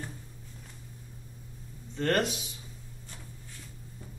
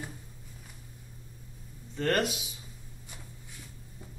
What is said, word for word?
this